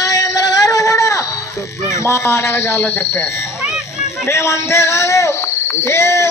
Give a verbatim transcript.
నాగేంద్ర గారు కూడా మా అనగజాల్లో చెప్పారు. మేము అంతేకాదు ఏ